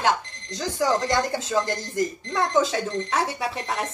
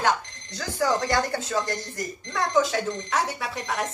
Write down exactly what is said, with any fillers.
Là, je sors, regardez comme je suis organisée, ma poche à dos avec ma préparation.